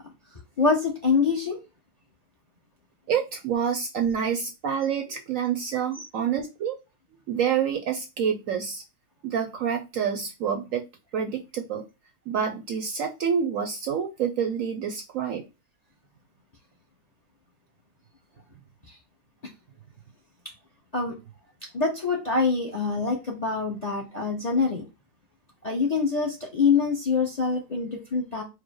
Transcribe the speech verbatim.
Was it engaging? It was a nice palate cleanser, honestly. Very escapist. The characters were a bit predictable, but the setting was so vividly described. Um, that's what I uh, like about that uh, genre. Uh, you can just immerse yourself in different types.